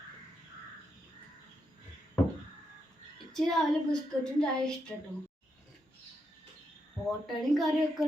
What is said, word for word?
ഇച്ചിരി രാവിലെ ബിസ്ക്കറ്റും ചായ ഇഷ്ടട്ടോ. ഓട്ടയും കറിയൊക്കെ